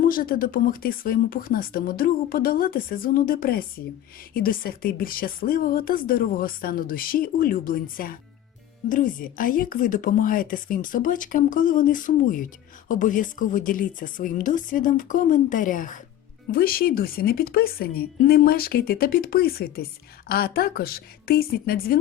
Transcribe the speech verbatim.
можете допомогти своєму пухнастому другу подолати сезонну депресію і досягти більш щасливого та здорового стану душі улюбленця. Друзі, а як ви допомагаєте своїм собачкам, коли вони сумують? Обов'язково діліться своїм досвідом в коментарях. Ви ще й досі не підписані? Не мешкайте та підписуйтесь, а також тисніть на дзвінок.